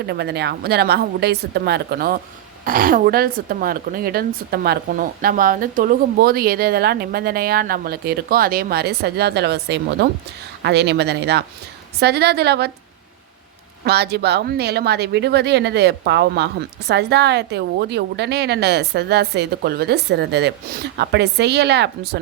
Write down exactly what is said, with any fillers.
நிபந்தனையாகும். முதலமாக உடை சுத்தமாக இருக்கணும், உடல் சுத்தமாக இருக்கணும், இடம் சுத்தமாக இருக்கணும். நம்ம வந்து தொழுகும் போது எது எதெல்லாம் நிபந்தனையாக நம்மளுக்கு இருக்கோ அதே மாதிரி சஜிதா திலாவத் செய்யும் போதும் அதே நிபந்தனை தான். சஜிதா திலாவத் வாஜிபாகும், மேலும் அதை விடுவது எனது பாவமாகும். சஜிதா ஆயத்தை ஓதிய உடனே என்னென்ன சஜிதா செய்து கொள்வது சிறந்தது. அப்படி செய்யலை அப்படின்னு சொன்னால்